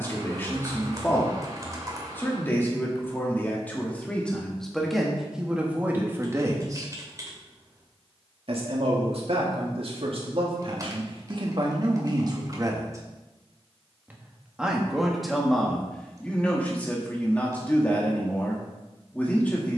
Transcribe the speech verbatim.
masturbations and follow. Certain days he would perform the act two or three times, but again, he would avoid it for days. As Emo looks back on this first love passion, he can by no means regret it. "I'm going to tell Mama. You know she said for you not to do that anymore." With each of these